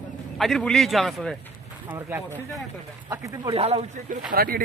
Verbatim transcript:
आज बुली आम सब आम क्लास केते बढ़िया लगुच खरा